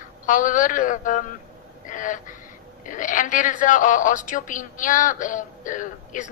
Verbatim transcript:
However, um, uh, and there is a uh, osteopenia uh, uh, is